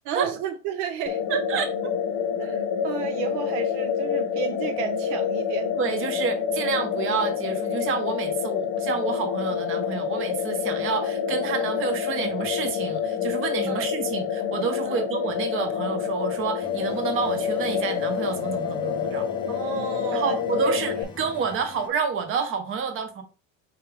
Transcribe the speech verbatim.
啊，对。啊，以后还是就是边界感强一点。对，就是尽量不要接触。就像我每次我像我好朋友的男朋友，我每次想要跟她男朋友说点什么事情，就是问点什么嗯，事情，我都是会嗯。跟我那个朋友说，我说你能不能帮我去问一下你男朋友怎么怎么怎么怎么着。然哦，后我都是对。跟我的好让我的好朋友当床